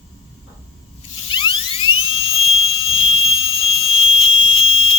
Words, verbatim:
(no speech)